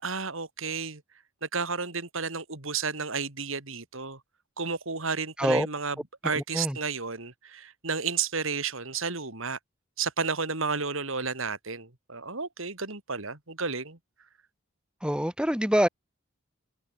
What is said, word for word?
Ah, okey. Nagkakaroon din pala ng ubusan ng idea dito. Kumukuha rin pala Oo, yung mga artist mm. ngayon ng inspiration sa luma, sa panahon ng mga lolo-lola natin. Ah, okey gano'n pala, ang galing. Oo, pero 'di ba